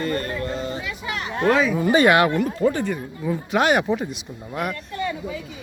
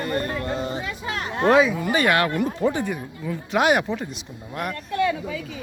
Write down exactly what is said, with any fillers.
ఉండయ్యా ఉండి ఫోటో తీసు రాయా ఫోటో తీసుకుందామా.